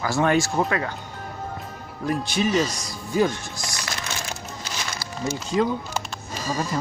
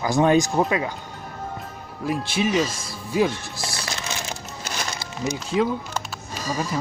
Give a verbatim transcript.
Mas não é isso que eu vou pegar. Lentilhas verdes. Meio quilo, noventa e um.